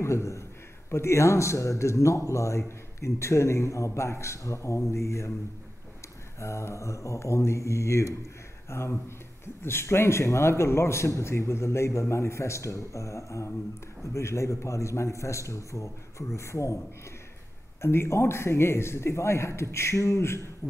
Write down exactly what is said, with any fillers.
But the answer does not lie in turning our backs uh, on the um, uh, on the E U. Um, the strange thing, and I've got a lot of sympathy with the Labour manifesto, uh, um, the British Labour Party's manifesto for for reform. And the odd thing is that if I had to choose